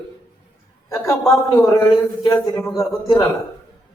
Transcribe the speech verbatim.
ಯಾಕ ಪಾಪ ನೀವು ಅವ್ರು ಹೇಳಿ ಕೇಳ್ತೀನಿ ನಿಮಗೆ ಗೊತ್ತಿರಲ್ಲ.